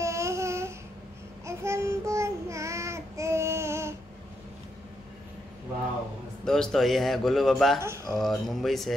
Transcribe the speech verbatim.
दोस्तों ये हैं गोलू बाबा और मुंबई से